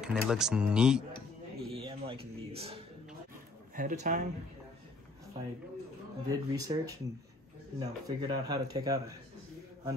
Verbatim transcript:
And it looks neat. Yeah, I'm liking these. Ahead of time, if I did research and, you know, figured out how to take out a